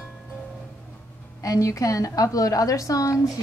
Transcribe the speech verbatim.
And you can upload other songs.